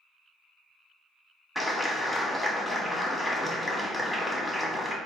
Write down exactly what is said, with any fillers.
(no speech)